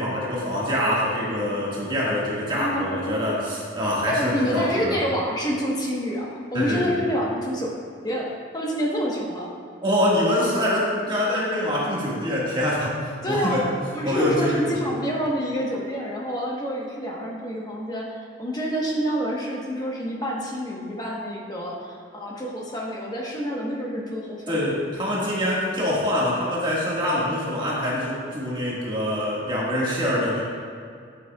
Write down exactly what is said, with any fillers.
这个房价和这个酒店的这个价格，我觉得呃还是比较。你们在日内瓦是住青旅啊？我们这在日内瓦住酒店，他们今年这么穷吗？哦，你们是在在在日内瓦住酒店？天呐！对啊，我们是机场边上的一个酒店，然后完了之后也是两个人住一个房间。我们之前在圣加仑是听说是一半青旅，一半那个啊住 hostel。我在圣加仑那边是住 hostel。对，他们今年调换了，他们在圣加仑的时候安排的是住那个两个人 share 的